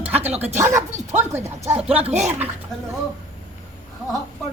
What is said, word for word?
ठाके लोके जा जा प्लीज फोन कर जा तोरा के ए हेलो हां